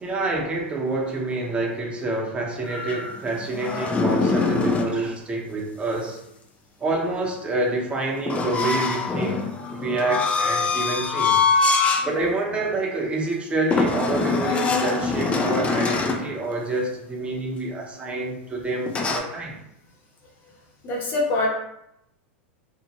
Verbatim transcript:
Yeah, I get what you mean. Like it's a fascinating, fascinating concept that you know, will stick with us, almost uh, defining the way we think, react, and even dream. But I wonder, like, is it really our memories that shape our identity, or just the meaning we assign to them over time? That's a part